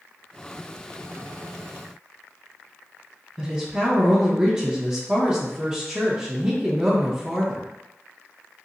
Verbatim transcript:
But his power only reaches as far as the first church, and he can go no farther.